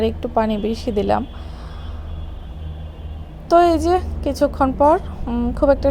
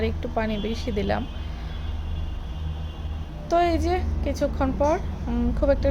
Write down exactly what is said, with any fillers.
একটু পানি বেশি দিলাম। তো এই যে কিছুক্ষণ পর খুব একটা